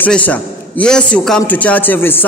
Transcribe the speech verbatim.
treasure. Yes, you come to church every Sunday.